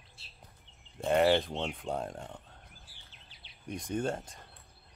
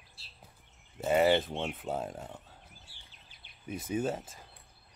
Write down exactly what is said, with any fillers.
There's one flying out. Do you see that?